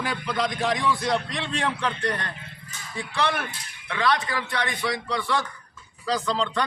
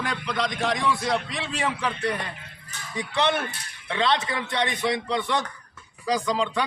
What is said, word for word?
अपने पदाधिकारियों से अपील भी हम करते हैं कि कल राज्य कर्मचारी स्वयं परिषद का समर्थन